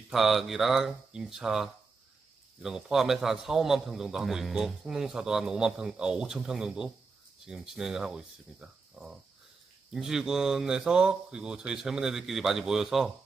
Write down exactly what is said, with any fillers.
위탁이랑 임차 이런 거 포함해서 한 사, 오만 평 정도 하고 네. 있고 콩농사도 한 오만 평, 어, 오천 평 정도 지금 진행을 하고 있습니다. 어, 임실군에서 그리고 저희 젊은 애들끼리 많이 모여서